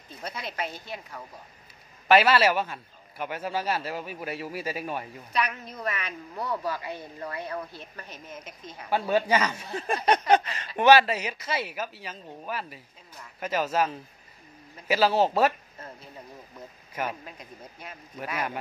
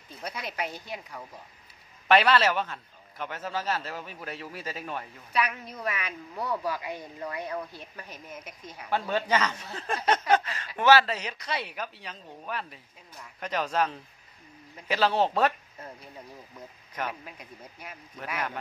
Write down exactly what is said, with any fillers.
ติว่าถ้าได้ไปเฮียนเขาบอกไปมาแล้วว่าหันเขาไปสำนักงานแต่ว่าไม่ผู้ใดอยู่มีแต่เด็กหน่อยอยู่จังอยู่บ้านโม่บอกไอ้ร้อยเอาเห็ดมาให้แม่จักสีหามันเบิดยามหมู่บ้านได้เห็ดไข่ครับอีหยังหมู่บ้านดิเขาเจ้าสั่งเห็ดละโงกเบิดเออเห็ดละโงกเบิดมันมันก็สิเบิดยามเบิดยาม